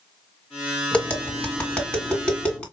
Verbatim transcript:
(no speech)